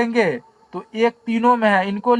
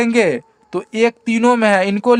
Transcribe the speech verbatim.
तो एक तीनों में है, इनको